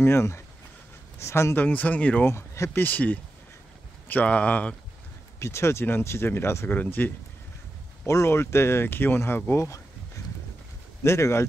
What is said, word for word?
면 산등성이로 햇빛이 쫙 비춰지는 지점이라서 그런지 올라올 때 기온하고 내려갈